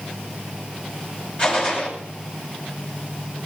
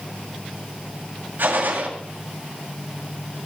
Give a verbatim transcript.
(no speech)